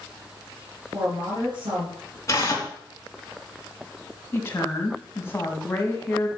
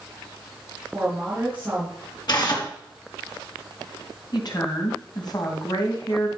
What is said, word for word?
for a moderate sum. He turned and saw a gray-haired